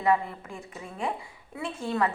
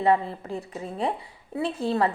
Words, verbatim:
எல்லாரும் எப்படி இருக்கிறீங்க? இன்னைக்கு